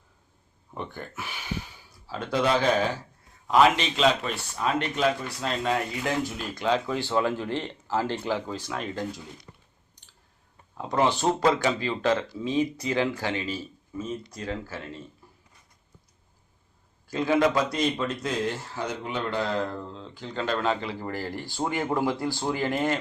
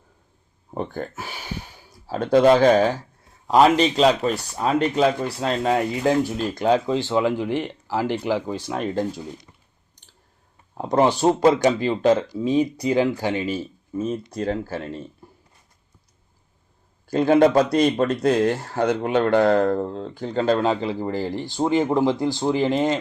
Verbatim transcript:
Okay, அடுத்ததாக anti clock wise. Anti clock வைஸ்னால் என்ன? இடஞ்சுழி. Clock wise வலஞ்சுழி, anti clock வைஸ்னால் இடஞ்சுழி. அப்புறம் super computer, மீத்திறன் கணினி. மீத்திறன் கணினி. கீழ்கண்ட பத்தியை படித்து அதற்குள்ள விட கீழ்கண்ட வினாக்களுக்கு விடையளி. சூரிய குடும்பத்தில் சூரியனே